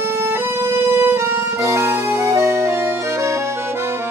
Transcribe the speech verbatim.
(no speech)